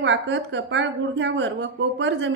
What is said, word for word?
वाकत कपाळ गुडघ्यावर व कोपर जमीन